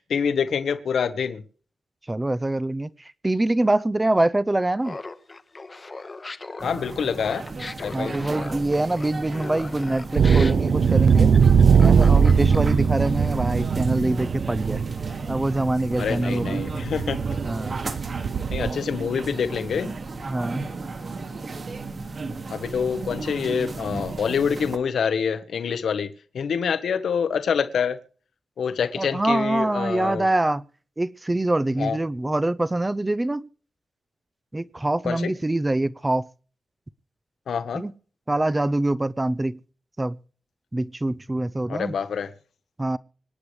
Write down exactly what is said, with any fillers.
TV देखेंगे पूरा दिन। चलो ऐसा कर लेंगे। टीवी लेकिन बात सुन रहे हैं, वाईफाई तो लगाया ना? हाँ बिल्कुल लगा है हाँ तो वाईफाई। भाई ये है ना, बीच बीच में भाई कुछ नेटफ्लिक्स खोलेंगे, कुछ करेंगे। ऐसा ना हो कि डिश वाली दिखा रहे हैं भाई, चैनल देख देख के पक गया। अब वो जमाने के अरे चैनल नहीं हो गए। नहीं हाँ। नहीं अच्छे से मूवी भी देख लेंगे। हाँ अभी तो कौन सी ये बॉलीवुड की मूवीज आ रही है इंग्लिश वाली, हिंदी में आती है तो अच्छा लगता है। वो जैकी और चैन हाँ की हाँ याद आ, आया, एक सीरीज और देखनी तुझे, हॉरर पसंद है तुझे भी ना? एक खौफ कौन नाम सी? की सीरीज है, ये खौफ। हाँ हाँ। ठीक है। काला जादू के ऊपर, तांत्रिक सब, बिच्छू उच्छू ऐसा होता है अरे ना। बाप रे। हाँ